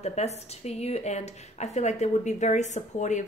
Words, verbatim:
the best for you, and I feel like they would be very supportive